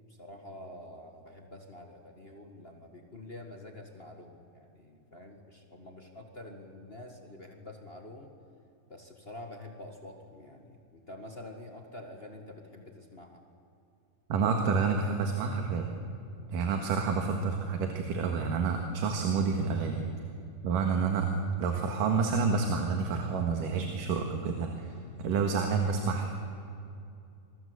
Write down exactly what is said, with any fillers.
بصراحة أنا بحب أسمع لأغانيهم لما بيكون ليا مزاج أسمع لهم، يعني فاهم، مش هما مش أكتر الناس اللي بحب أسمع لهم، بس بصراحة بحب أصواتهم. يعني أنت مثلا إيه أكتر أغاني أنت بتحب تسمعها؟ انا اكتر اغاني بحب اسمعها الراب. يعني انا بصراحه بفضل حاجات كتير قوي، يعني انا شخص مودي في الاغاني. بمعنى ان انا لو فرحان مثلا بسمع اغاني فرحانه زي عيش بشوق او كده، لو زعلان بسمع